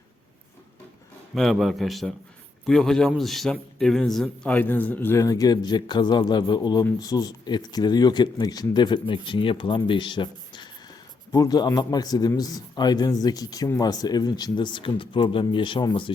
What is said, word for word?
Merhaba arkadaşlar. Bu yapacağımız işlem evinizin, ailenizin üzerine gelebilecek kazalar ve olumsuz etkileri yok etmek için, def etmek için yapılan bir işlem. Burada anlatmak istediğimiz ailenizdeki kim varsa evin içinde sıkıntı, problem yaşamaması